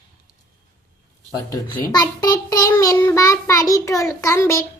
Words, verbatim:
பற்றற்றேம் பற்றற்றேம் என்பார் படிற்றொழுக்கம்